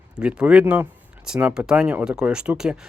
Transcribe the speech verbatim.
Відповідно, ціна питання отакої штуки